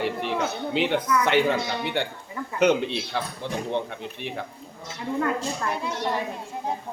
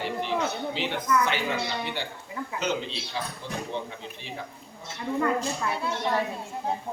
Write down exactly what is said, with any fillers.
เอฟซีครับมีแต่ใส่เท่านั้นครับมีแต่เพิ่มไปอีกครับก็ต้องรวมครับเอฟซีครับดูหน้าเจ๊ตายที่อะไร